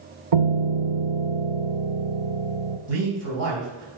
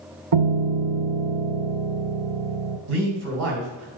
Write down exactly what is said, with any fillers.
League for Life